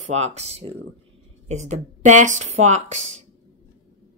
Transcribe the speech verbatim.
fox who is the best fox